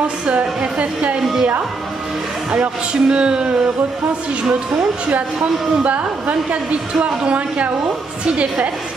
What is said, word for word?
F F K M D A. Alors tu me reprends si je me trompe, tu as trente combats, vingt-quatre victoires dont un K O, six défaites.